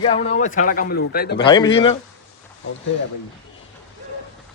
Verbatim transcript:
ਹੁਣ ਉਹ ਸਾਰਾ ਕੰਮ ਲੋਟ ਆ। ਦਿਖਾਈ ਮਸ਼ੀਨ ਉੱਥੇ ਆ ਬਈ।